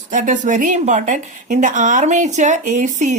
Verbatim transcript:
That is very important. In the armature A C